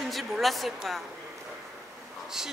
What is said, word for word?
인지 몰랐을 거야.